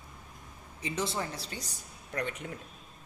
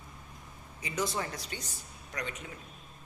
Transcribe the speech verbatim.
Indosaw Industries Private Limited.